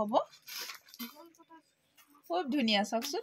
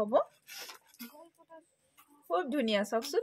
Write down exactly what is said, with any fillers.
হ'ব খুব ধুনিয়া চাওকচোন